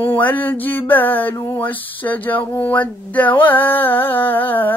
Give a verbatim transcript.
والجبال والشجر والدواب